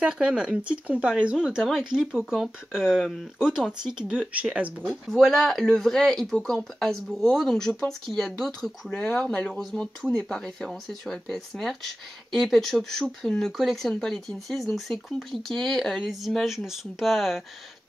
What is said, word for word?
faire quand même une petite comparaison, notamment avec l'hippocampe euh, authentique de chez Hasbro. Voilà le vrai hippocampe Hasbro, donc je pense qu'il y a d'autres couleurs, malheureusement tout n'est pas référencé sur L P S Merch, et Pet Shop Shoop ne collectionne pas les Teen Seas, donc c'est compliqué, euh, les images ne sont pas... Euh,